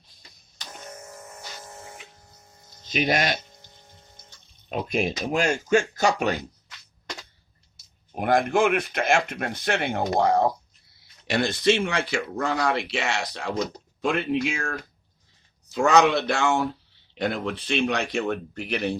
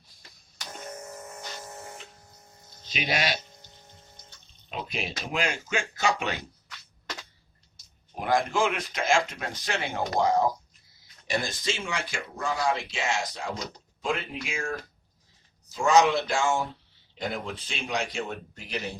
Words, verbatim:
See that? Okay, and we're quick coupling. When I go this after been sitting a while, and it seemed like it run out of gas, I would put it in gear, throttle it down, and it would seem like it would be getting